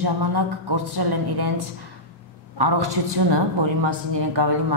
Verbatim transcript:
ժամանակ կորցրել են իրենց առողջությունը, որի մասին իրենք ավելի